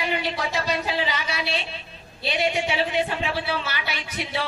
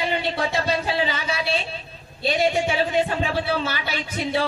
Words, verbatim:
నుండి కొత్త పెన్షన్లు రాగానే ఏదైతే తెలుగుదేశం ప్రభుత్వం మాట ఇచ్చిందో